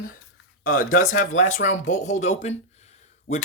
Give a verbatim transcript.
uh, does have last round bolt hold open, which